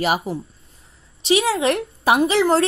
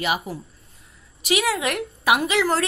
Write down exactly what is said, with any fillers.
யாகும். சீனர்கள் தங்கள் மொழி